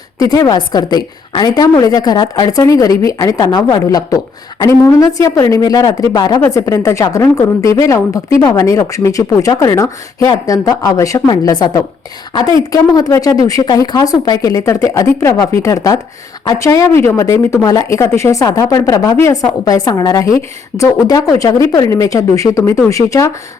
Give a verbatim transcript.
तिथे वास करते आणि त्यामुळे त्या घरात अडचणी, गरिबी आणि तणाव वाढू लागतो. आणि म्हणूनच या पौर्णिमेला रात्री बारा वाजेपर्यंत जागरण करून दिवे लावून भक्तिभावाने लक्ष्मीची पूजा करणं हे अत्यंत आवश्यक मानलं जातं. आता इतक्या महत्त्वाच्या दिवशी काही खास उपाय केले तर ते अधिक प्रभावी ठरतात. आजच्या या व्हिडिओमध्ये मी तुम्हाला एक अतिशय साधा पण प्रभावी असा उपाय सांगणार आहे, जो उद्या कोजागरी पौर्णिमेच्या दिवशी तुम्ही तुळशीच्या